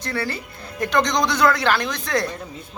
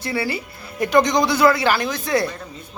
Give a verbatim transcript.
চিনেনি এই টকি কবুতর জোড়াটা কি রানিং হয়েছে?